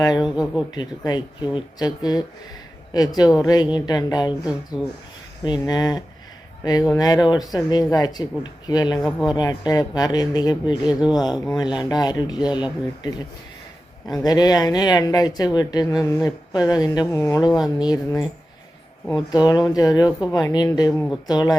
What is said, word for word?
പഴമൊക്കെ കൂട്ടിയിട്ട് കഴിക്കും. ഉച്ചക്ക് ചോറ് കഴിഞ്ഞിട്ട് രണ്ടാളും തിന്നു. പിന്നെ വൈകുന്നേരം ഓട്സ് എന്തെങ്കിലും കാച്ചി കുടിക്കും, അല്ലെങ്കിൽ പൊറാട്ട കറി എന്തെങ്കിലും പിടിയത് വാങ്ങും. അല്ലാണ്ട് ആരും ഇല്ലല്ലോ വീട്ടിൽ. അങ്ങനെ ഞാൻ രണ്ടാഴ്ച വീട്ടിൽ നിന്ന് ഇപ്പം അതിൻ്റെ മോള് വന്നിരുന്ന്. മൂത്തോളും ചെറിയൊക്കെ പണിയുണ്ട്. മൂത്തോളം